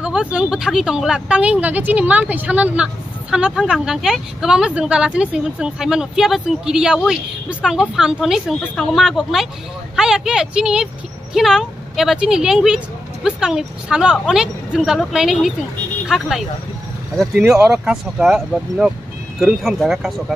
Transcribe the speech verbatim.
Gabo जों बथागि दंगला तांगे हिंगागे चिनि मान थाय साना साना थांगा हिंगाके गोबां जों जालासिनि जों जों साइमान फियाबा जों किरियावै बुसकांगो फानथनि जों बुसकांगो मागकनाय हायाके चिनि थिनां एबा चिनि लैंग्वेज बुसकांनि सालो अनेक जों जालकलायनाय हिनि जों खाखलायो आजा तिनि अर खासका बदनो गोरों थाम जागा खासका